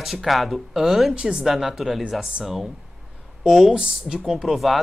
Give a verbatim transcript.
praticado antes da naturalização ou de comprovado